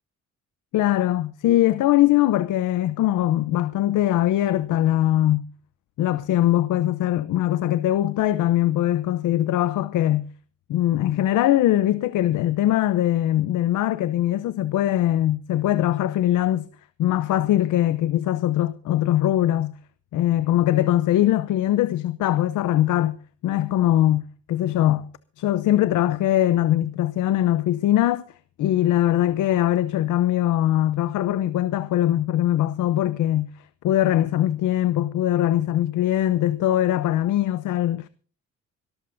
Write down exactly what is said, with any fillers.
Claro, sí, está buenísimo porque es como bastante abierta la, la opción. Vos podés hacer una cosa que te gusta y también podés conseguir trabajos que, mm, en general, viste que el, el tema de- del marketing y eso se puede, se puede trabajar freelance más fácil que, que quizás otros, otros rubros. Eh, como que te conseguís los clientes y ya está, podés arrancar. No es como, qué sé yo, yo siempre trabajé en administración, en oficinas. Y la verdad que haber hecho el cambio a trabajar por mi cuenta fue lo mejor que me pasó porque pude organizar mis tiempos, pude organizar mis clientes, todo era para mí. O sea,